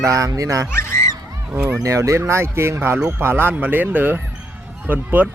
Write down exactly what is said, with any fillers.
ดังนี่นะเออแนวเล่นไล่เก่งพาลูกพาล้านมาเล่นเด้อเพิ่นเปิด